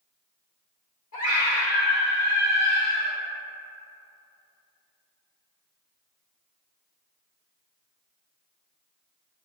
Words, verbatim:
(no speech)